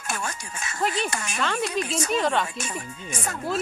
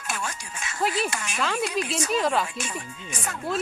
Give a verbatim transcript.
거기 다음에 비겐지 열어.